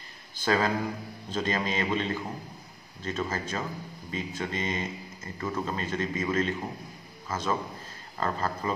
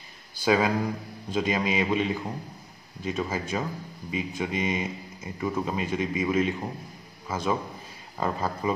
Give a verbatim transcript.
seven যদি আমি a বুলি লিখো যেটো ভাজ্য b যদি এইটোক আমি যদি b বুলি লিখো ভাজক আৰু ভাগফল